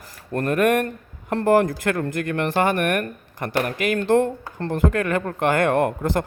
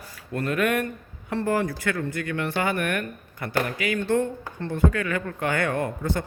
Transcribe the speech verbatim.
오늘은 한번 육체를 움직이면서 하는 간단한 게임도 한번 소개를 해볼까 해요. 그래서